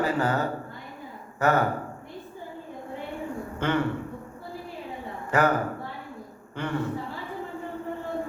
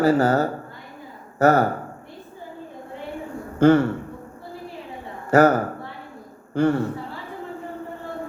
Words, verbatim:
ఆయన